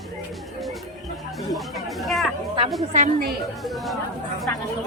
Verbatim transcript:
ตามก็คือซ้ำนี่สั่งกัน